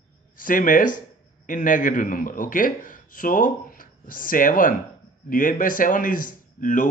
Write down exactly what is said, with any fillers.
same as in negative number. Okay, so seven divided by seven is lower